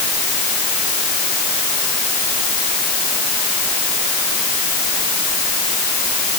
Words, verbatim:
(no speech)